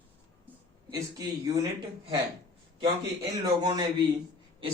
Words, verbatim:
इसकी यूनिट है, क्योंकि इन लोगों ने भी